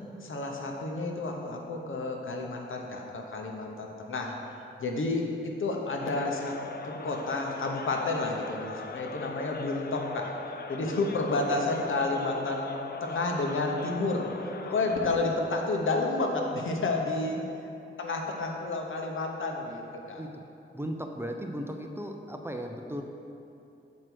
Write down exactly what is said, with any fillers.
Salah satunya itu waktu aku ke Kalimantan, Kak, ke Kalimantan Tengah. Jadi itu ada satu kota kabupaten lah gitu maksudnya itu namanya Buntok, Kak. Jadi itu perbatasan Kalimantan Tengah dengan Timur. Pokoknya kalau di peta tuh dalam banget dia di tengah-tengah Pulau Kalimantan gitu, Kak. Buntok berarti Buntok itu apa ya? Betul